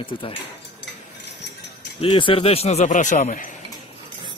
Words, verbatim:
Tutaj. I serdecznie zapraszamy.